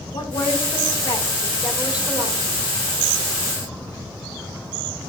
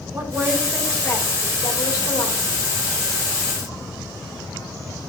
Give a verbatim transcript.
What word is the spread? Devilish philosophy.